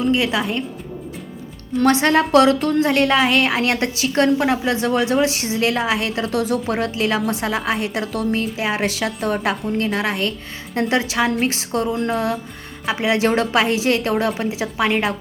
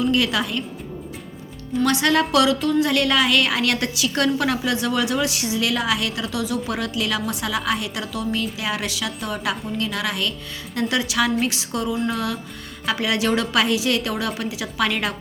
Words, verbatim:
घेत आहे. मसाला परतून झालेला आहे आणि आता चिकन पण आपलं जवळजवळ शिजलेलं आहे. तर तो जो परतलेला मसाला आहे तर तो मी त्या रश्श्यात टाकून घेणार आहे. नंतर छान मिक्स करून आपल्याला जेवढं पाहिजे तेवढं आपण त्याच्यात पाणी टाकू